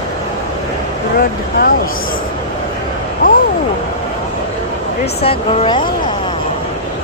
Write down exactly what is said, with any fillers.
Roadhouse. Oh, there's a gorilla.